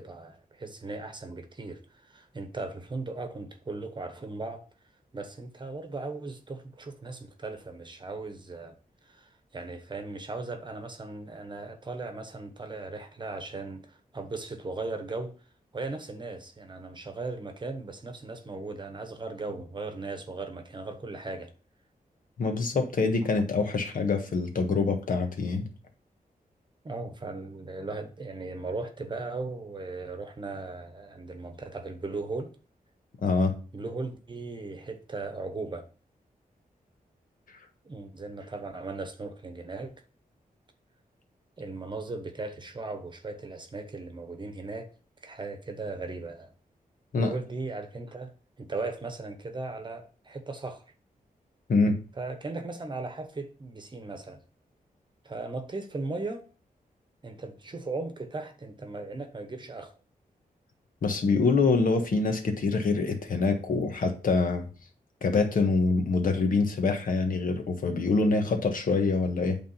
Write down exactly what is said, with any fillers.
بحس إن هي أحسن بكتير. أنت في الفندق أه كنت كلكوا عارفين بعض، بس أنت برضه عاوز تخرج تشوف ناس مختلفة، مش عاوز يعني فاهم، مش عاوز أبقى أنا مثلا أنا طالع مثلا طالع رحلة عشان أتبسط وأغير جو وهي نفس الناس. يعني أنا مش هغير المكان بس نفس الناس موجودة، أنا عايز أغير جو، أغير ناس وأغير مكان، أغير كل حاجة. ما بالظبط هي دي كانت أوحش حاجة في التجربة بتاعتي يعني. اه فالواحد يعني لما روحت بقى ورحنا عند المنطقة بتاعت البلو هول. اه. البلو هول دي حتة أعجوبة. نزلنا طبعا عملنا سنوركلينج هناك. المناظر بتاعت الشعاب وشوية الأسماك اللي موجودين هناك حاجة كده غريبة. البلو هول مم. دي عارف انت انت واقف مثلا كده على حتة صخر، مم. فكأنك مثلا على حافة بسين مثلا، فنطيت في المية انت بتشوف عمق تحت، انت ما انك ما تجيبش اخر. بس بيقولوا اللي هو في ناس كتير غرقت هناك، وحتى كباتن ومدربين سباحة يعني غرقوا، فبيقولوا إن هي خطر شوية ولا إيه؟